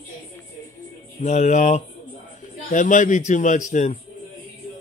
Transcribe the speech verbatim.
Not at all? That might be too much then.